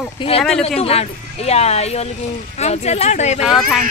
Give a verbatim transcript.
He am looking glad. Yeah, you are looking. I'm glad.